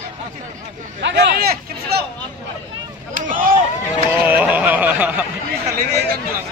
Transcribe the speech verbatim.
Kimsilo. Oh.